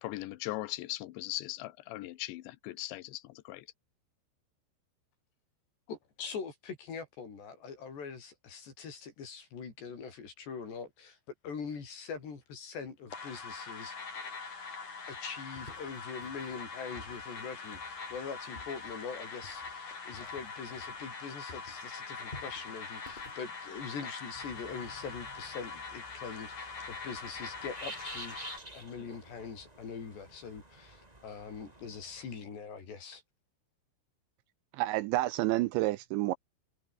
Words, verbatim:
probably the majority of small businesses only achieve that good status, not the great. Well, sort of picking up on that, I, I read a, a statistic this week, I don't know if it's true or not, but only seven percent of businesses achieve over a million pounds worth of revenue. Whether that's important or not, I guess, is a great business a big business? That's, that's a different question maybe. But it was interesting to see that only seven percent it claimed of businesses get up to a million pounds and over. So um, there's a ceiling there, I guess. Uh, that's an interesting one.